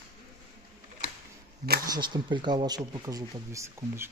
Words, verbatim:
Можете ще штемпелька вашого покажу по дві секундочки.